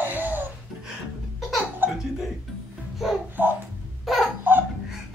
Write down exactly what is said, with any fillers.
What you think?